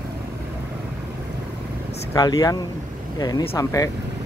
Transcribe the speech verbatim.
sekalian ya ini sampai